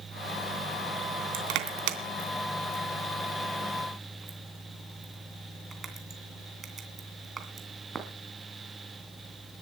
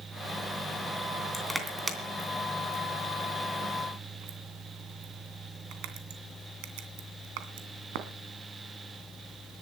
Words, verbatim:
(no speech)